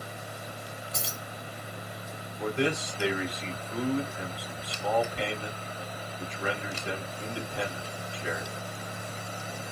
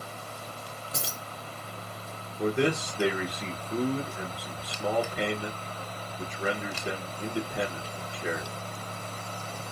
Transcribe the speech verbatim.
For this they receive food and some small payment, which renders them independent from charity.